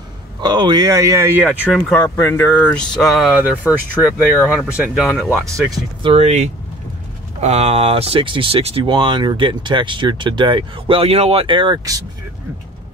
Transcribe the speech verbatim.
Oh, yeah, yeah, yeah. Trim Carpenters, uh, their first trip, they are one hundred percent done at lot sixty-three. Uh, sixty, sixty-one, we're getting textured today. Well, you know what? Eric's